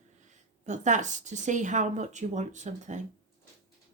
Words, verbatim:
But that's to see how much you want something.